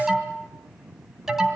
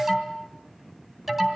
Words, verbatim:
(no speech)